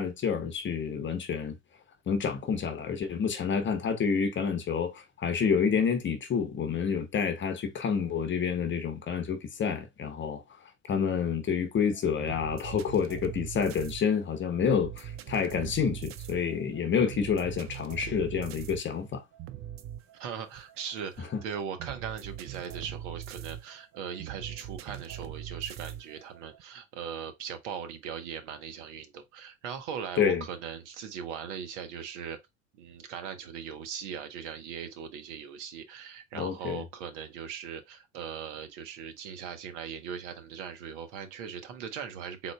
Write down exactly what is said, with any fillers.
劲儿去完全能掌控下来，而且目前来看，他对于橄榄球还是有一点点抵触。我们有带他去看过这边的这种橄榄球比赛，然后他们对于规则呀，包括这个比赛本身，好像没有太感兴趣，所以也没有提出来想尝试的这样的一个想法。是，对，我看橄榄球比赛的时候，可能呃一开始初看的时候，我就是感觉他们呃比较暴力、比较野蛮的一项运动。然后后来我可能自己玩了一下，就是嗯橄榄球的游戏啊，就像 E A 做的一些游戏，然后可能就是呃就是静下心来研究一下他们的战术以后，发现确实他们的战术还是比较